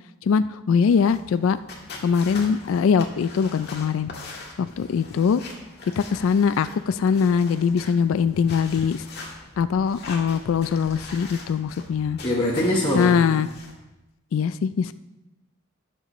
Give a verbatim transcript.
Cuman oh ya ya coba kemarin uh, ya waktu itu bukan kemarin. Waktu itu kita kesana, aku kesana jadi bisa nyobain tinggal di apa uh, Pulau Sulawesi gitu maksudnya. Ya berarti nyesel. Nah, iya sih nyesel.